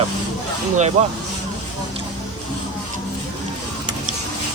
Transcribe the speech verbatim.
เหนื่อยป่ะ